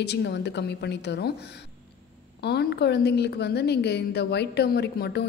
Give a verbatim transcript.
ஏஜிங்கை வந்து கம்மி பண்ணி தரும். ஆண் குழந்தைங்களுக்கு வந்து நீங்கள் இந்த ஒயிட் டர்மரிக் மட்டும்